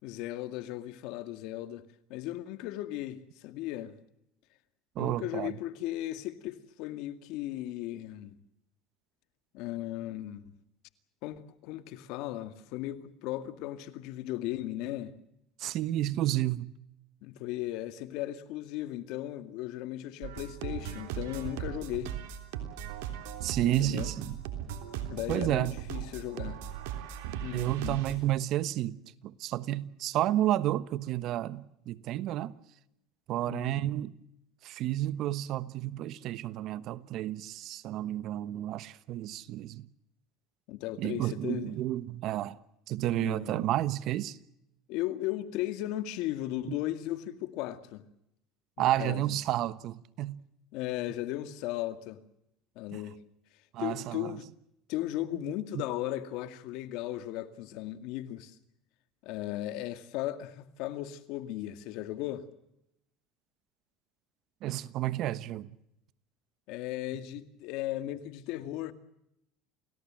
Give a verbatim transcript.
Zelda, já ouvi falar do Zelda, mas eu nunca joguei, sabia? Eu Ô, nunca joguei cara. porque sempre foi meio que. ahn, como, como que fala? Foi meio próprio para um tipo de videogame, né? Sim, exclusivo. Foi, é, sempre era exclusivo, então eu, eu geralmente eu tinha PlayStation, então eu nunca joguei, Sim, sim, entendeu? sim. Daí Pois era é, muito difícil jogar. eu Uhum. também comecei assim, tipo, só tinha só emulador que eu tinha da Nintendo, né? Porém, físico eu só tive PlayStation também, até o três se eu não me engano. Acho que foi isso mesmo. Até o E, três você teve? é, tu teve até mais que isso? Eu, eu o três eu não tive, o do dois eu fui pro quatro no Ah, já deu um caso. salto. É, já deu um salto ali. Tem, Massa, tem um, massa. tem um jogo muito da hora que eu acho legal jogar com os amigos. É, é Fa Famosfobia. Você já jogou? Esse, como é que é esse jogo? É, de, é meio que de terror.